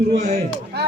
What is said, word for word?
आहे।